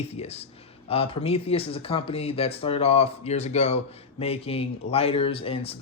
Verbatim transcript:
Prometheus. Uh, Prometheus is a company that started off years ago making lighters and